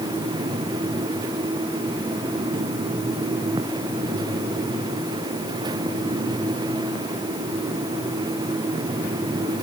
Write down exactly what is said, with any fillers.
(no speech)